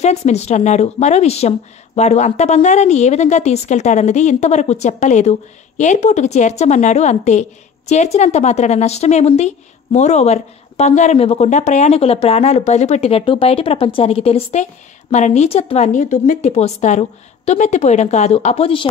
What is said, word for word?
Defence minister అన్నాడు. మరో విషయం, వాడు అంత బంగారాన్ని ఏ విధంగా తీసుకెళ్తాడన్నది ఇంతవరకు చెప్పలేదు. ఎయిర్పోర్టుకు చేర్చమన్నాడు అంతే. చేర్చినంత మాత్రాన నష్టమేముంది? మోరోవర్, బంగారం ఇవ్వకుండా ప్రయాణికుల ప్రాణాలు బలిపెట్టినట్టు బయటి ప్రపంచానికి తెలిస్తే మన నీచత్వాన్ని దుమ్మెత్తిపోస్తారు. దుమ్మెత్తిపోయడం కాదు, అపోజిషన్